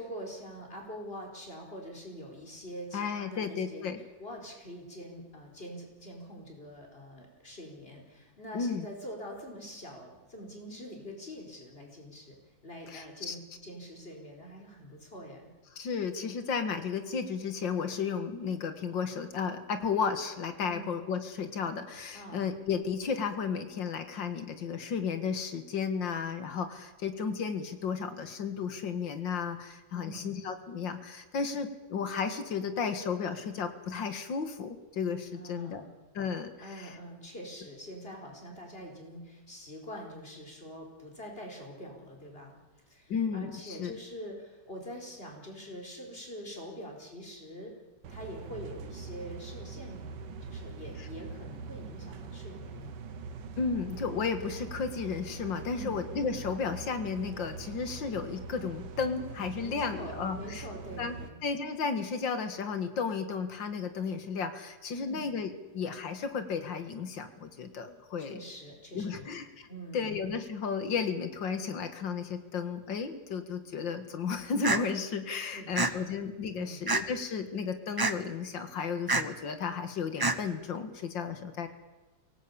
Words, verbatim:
过像 Apple Watch 啊，或者是有一些其他哎，对的一些 对对。watch 可以监呃，监监控这个，呃，睡眠。那现在嗯。做到这么小、这么精致的一个戒指来坚持来来监监视睡眠，那还是很不错耶。是，其实在买这个戒指之前，我是用那个苹果手呃，Apple Watch 来戴 Apple Watch 睡觉的。嗯，啊。也的确它会每天来看你的这个睡眠的时间呐，然后这中间你是多少的深度睡眠呐，然后你心嗯。跳怎么样。但是我还是觉得戴手表睡觉不太舒服，这个是真的，啊，嗯。嗯嗯，确实，现在好像大家已经习惯就是说不再戴手表了，对吧？而嗯，且就是。是我在想就是是不是手表其实它也会有一些设限呢？就是也也可能会影响到睡眠呢？嗯，就我也不是科技人士嘛，但是我那个手表下面那个其实是有一各种灯还是没亮的啊。错没错，对嗯，对，对。就是在你睡觉的时候，你动一动，它那个灯也是亮，其实那个嗯。也还是会被它影响，我觉得会。确实确实会，对，有的嗯。时候夜里面突然醒来看到那些灯，诶，就就觉得怎么怎么回事？呃，我觉得那个是一个是那个灯有影响，还有就是我觉得它还是有点笨重，睡觉的时候在